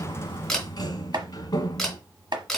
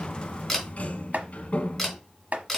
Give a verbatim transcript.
(no speech)